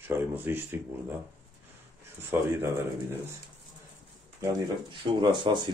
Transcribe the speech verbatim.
Çayımızı içtik burada. Şu sarıyı da verebiliriz. Yani şu hassas